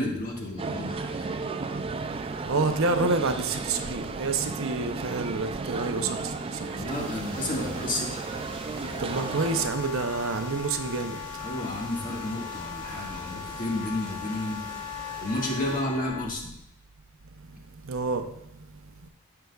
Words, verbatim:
دلوقتي اه هتلاقي الرابع بعد السيتي صحيح، هي السيتي فعلا ايوه صح صح لا انا حاسس بعد السيتي. طب ما كويس يا عم، ده عاملين موسم جامد. ايوه يا عم فرق نقطة ولا حاجة، نقطتين بيني وبينهم. الماتش الجاي بقى هنلاعب ارسنال. اه